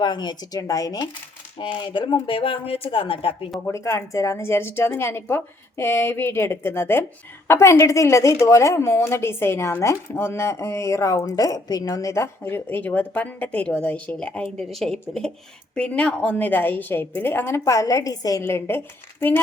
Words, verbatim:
വാങ്ങി വെച്ചിട്ടുണ്ടായിന്. ഇതെല്ലാം മുമ്പേ വാങ്ങി വെച്ചതാണ് കേട്ടോ. പിന്നെ കൂടി കാണിച്ചു തരാമെന്ന് വിചാരിച്ചിട്ടാണ് ഞാനിപ്പോൾ വീഡിയോ എടുക്കുന്നത്. അപ്പോൾ എൻ്റെ അടുത്ത് ഉള്ളത് ഇതുപോലെ മൂന്ന് ഡിസൈനാണ്. ഒന്ന് ഈ റൗണ്ട്, പിന്നെ ഒന്നിതാ ഒരു ഇരുപത് പണ്ടത്തെ ഇരുപത് ആഴ്ചയിൽ അതിൻ്റെ ഒരു ഷേപ്പിൽ, പിന്നെ ഒന്നിതാ ഈ ഷേപ്പിൽ, അങ്ങനെ പല ഡിസൈനിലുണ്ട്. പിന്നെ